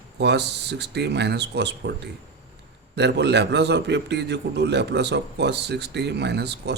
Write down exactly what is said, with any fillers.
cos sixty minus cos forty. Therefore, Laplace of P of t is equal to Laplace of cos sixty minus cos